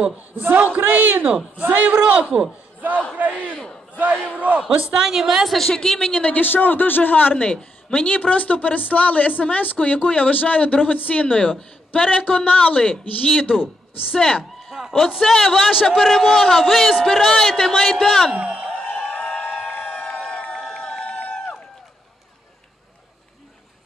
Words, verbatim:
За Україну! За Європу! За Україну! За Європу! Останній меседж, який мені надійшов, дуже гарний. Мені просто переслали смс-ку, яку я вважаю дорогоцінною. Переконали, їду. Все. Оце ваша перемога. Ви збираєте Майдан.